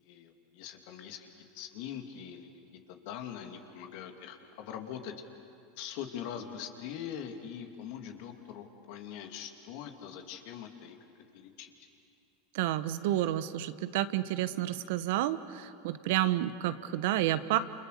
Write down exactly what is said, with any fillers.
И если там есть какие-то снимки или какие-то данные, они помогают их обработать в сотню раз быстрее и помочь доктору понять, что это, зачем это и как это лечить. Так, здорово. Слушай, ты так интересно рассказал. Вот прям как, да, и опа